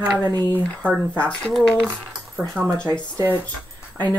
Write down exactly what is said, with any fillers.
have any hard and fast rules for how much I stitch. I know